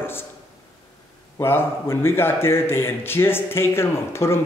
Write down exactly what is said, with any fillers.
Well, when we got there, they had just taken them and put them